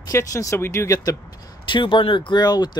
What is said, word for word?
kitchen, so we do get the two burner grill with the